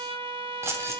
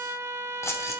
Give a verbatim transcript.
(no speech)